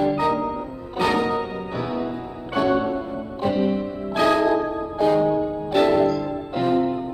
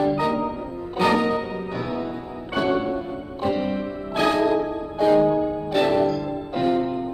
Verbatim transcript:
(no speech)